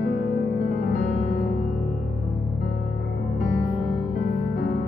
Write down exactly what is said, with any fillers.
(no speech)